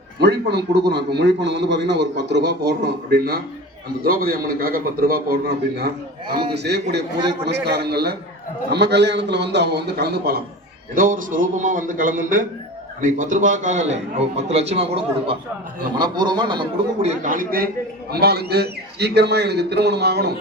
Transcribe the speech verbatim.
மொழிப்பணம் கொடுக்குறோம். இப்போ மொழிப்பணம் வந்து பார்த்தீங்கன்னா ஒரு பத்து ரூபாய் போடுறோம் அப்படின்னா, அந்த திரௌபதி அம்மனுக்காக பத்து ரூபாய் போடுறோம் அப்படின்னா, நமக்கு செய்யக்கூடிய பூஜை புனஸ்காரங்கள்ல நம்ம கல்யாணத்துல வந்து அவன் வந்து கலந்துப்பாலாம். ஏதோ ஒரு ஸ்வரூபமா வந்து கலந்துட்டு அன்னைக்கு பத்து ரூபாய்க்காக இல்லை, அவன் பத்து லட்சமா கூட கொடுப்பா. அந்த மனப்பூர்வமா நம்ம கொடுக்கக்கூடிய காணிக்கை அம்பாளுக்கு சீக்கிரமா எனக்கு திருமணம் ஆகணும்